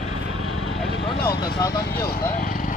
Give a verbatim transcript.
ऐसे थोड़ा ना होता है, सावधान ये होता है।